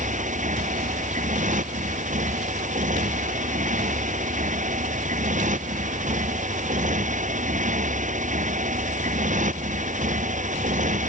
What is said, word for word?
(no speech)